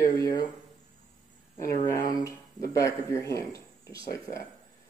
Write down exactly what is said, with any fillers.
yo-yo and around the back of your hand, just like that.